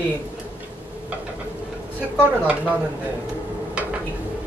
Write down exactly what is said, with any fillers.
색깔은 안 나는데